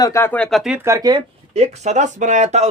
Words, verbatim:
सरकार को एकत्रित करके एक सदस्य बनाया था।